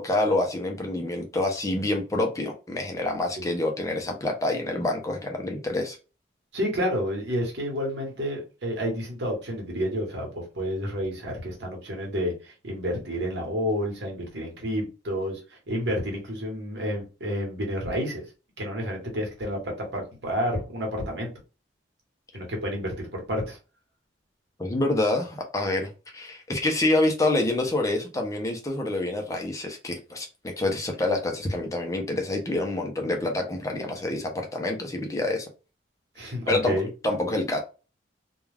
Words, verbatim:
local o hacer un emprendimiento así bien propio me genera más que yo tener esa plata ahí en el banco generando interés. Sí, claro, y es que igualmente eh, hay distintas opciones, diría yo. O sea, vos puedes revisar que están opciones de invertir en la bolsa, invertir en criptos, e invertir incluso en, en- en bienes raíces, que no necesariamente tienes que tener la plata para comprar un apartamento, sino que pueden invertir por partes. Es verdad, a a ver, es que sí había estado leyendo sobre eso, también he visto sobre los bienes raíces, que pues de hecho es otra de las cosas que a mí también me interesa, y tuviera un montón de plata compraría, no sé, diez apartamentos y viviría de eso, pero Ok. tampoco, tampoco es el caso.